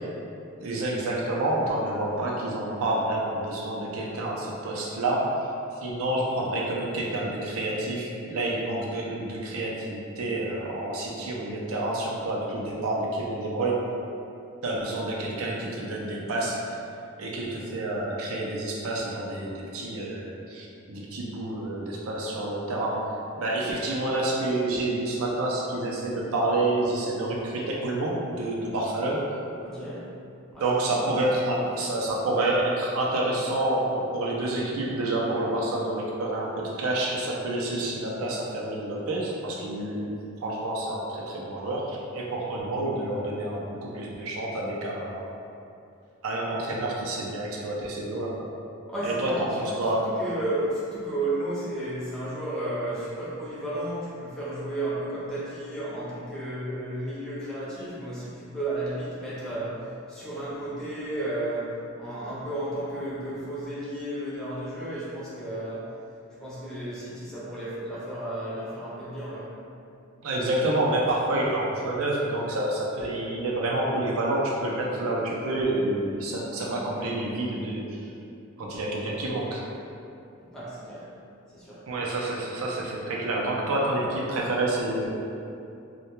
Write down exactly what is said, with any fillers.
Exa exactement, donc je vois pas qu'ils ont pas vraiment besoin de quelqu'un à ce poste-là. Sinon, je prendrais quand même quelqu'un de créatif. Là, il manque de de créativité, heu, en City au milieu de terrain, surtout avec le départ de Kevin De Bruyne. Tu as besoin de quelqu'un qui te donne des passes et qui te fait, heu, créer des espaces dans des des petits, heu, des petits bouts, heu, d'espace sur le terrain. Bah, effectivement, là, ce que j'ai vu ce matin, c'est qu'ils essaient de parler, ils essaient de recruter Olmo de de Barcelone. Donc ça pourrait être int ça ça pourrait être intéressant pour les deux équipes. Déjà pour le Barça de récupérer un peu de cash et ça peut laisser aussi de la place à Fermín Lopez parce que lui, franchement, c'est un très, très bon joueur et pour Olmo, de leur donner un beaucoup plus de chance avec un un entraîneur qui sait bien exploiter ses joueurs, quoi. Ouais, je Et suis toi, tu en d'accord. penses quoi? Surtout que surtout que Olmo, c'est c'est un joueur, heu, super polyvalent que tu peux faire jouer un peu comme tu as dit en tant que milieu créatif, mais aussi que tu peux à la limite mettre, heu, sur un côté, heu, en un peu en tant que que faux ailier, meneur de jeu et je pense que je pense que City, ça pourrait les f leur faire, heu, leur faire un peu de bien, ouais. Exactement, mais parfois il en faut neuf, donc ça ça fait il il est vraiment polyvalent, tu peux le mettre là où tu veux et ça ça va combler les vides de quand il y a quelqu'un qui manque. Ouais, c'est clair, c'est sûr. Ouais, ça c'est ça c'est c'est très clair. Donc toi, ton équipe préférée, c'est